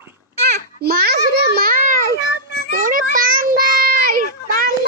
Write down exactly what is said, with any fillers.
মাছ রে মাছ, ওরে পাঙ্গাস।